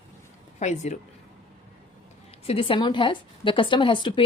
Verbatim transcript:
five zero. So this amount has, the customer has to pay